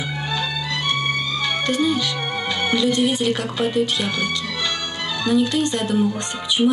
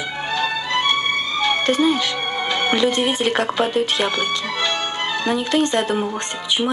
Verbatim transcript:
Ты знаешь, люди видели, как падают яблоки, но никто не задумывался, почему